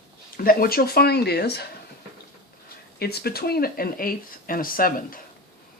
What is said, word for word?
that what you'll find is it's between an eighth and a seventh.